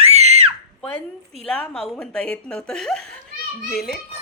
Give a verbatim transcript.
पण तिला माऊ म्हणता येत नव्हतं. गेले